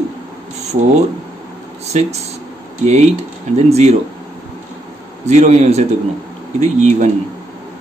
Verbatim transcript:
four six eight and then zero zero சேர்த்துக்கணும் இது even